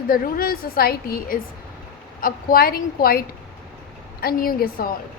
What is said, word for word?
The rural society is acquiring quite a new gasol.